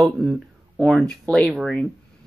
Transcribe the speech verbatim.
potent orange flavoring.